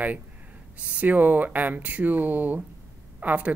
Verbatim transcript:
I C O M two after